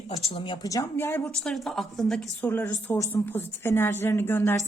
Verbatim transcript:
açılım yapacağım. Yay burçları da aklındaki soruları sorsun, pozitif enerjilerini göndersin.